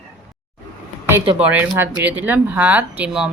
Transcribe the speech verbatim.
এই তো বরের ভাত বেড়ে দিলাম, ভাত ডিম